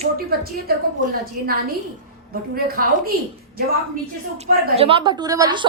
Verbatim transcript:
छोटी बच्ची है, तेरे को बोलना चाहिए नानी भटूरे खाओगी। जब आप नीचे से ऊपर गए, जब आप भटूरे वाली